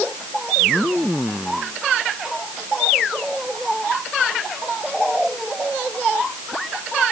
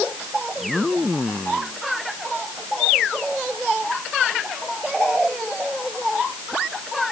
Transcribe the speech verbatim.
Mmm.